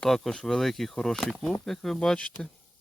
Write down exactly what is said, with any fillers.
Також великий хороший клуб, як ви бачите.